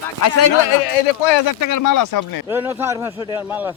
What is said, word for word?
আচ্ছা এগুলো এটা কয় হাজার টাকার মাল আছে আপনি? এই না চার পাঁচশো টাকার মাল আছে।